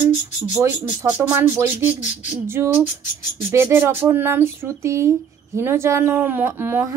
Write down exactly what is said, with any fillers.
বৈ শতমান বৈদিক যুগ, বেদের অপর নাম শ্রুতি, হীনযান ও মহা